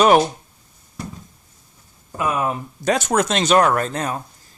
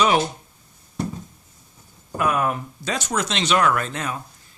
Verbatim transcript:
So um, that's where things are right now.